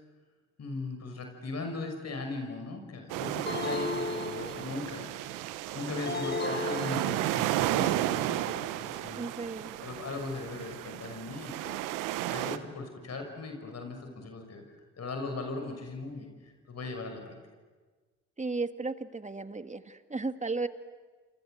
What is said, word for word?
mm, pues, reactivando este ánimo, ¿no? Que a lo mejor traes desde desde nunca. Nunca había sido capaz de manifestarlo, y Sí. algo algo se debe de despertar en mí. Te agradezco por escucharme y por darme estos consejos que de verdad los valoro muchísimo y los voy a llevar a la práctica. Sí, espero que te vaya muy bien. Hasta luego.